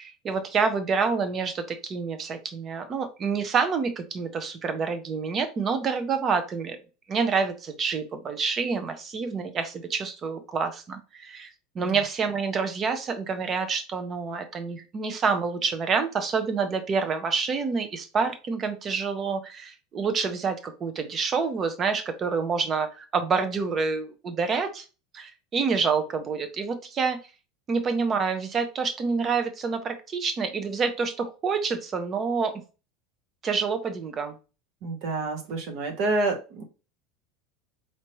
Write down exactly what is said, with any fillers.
И вот я выбирала между такими всякими, ну, не самыми какими-то супердорогими, нет, но дороговатыми. Мне нравятся джипы большие, массивные, я себя чувствую классно. Но мне все мои друзья с говорят, что, ну, это не не самый лучший вариант, особенно для первой машины, и с паркингом тяжело. Лучше взять какую-то дешевую, знаешь, которую можно об бордюры ударять, и не жалко будет. И вот я не понимаю, взять то, что не нравится, но практично, или взять то, что хочется, но тяжело по деньгам. Да, слушай, ну это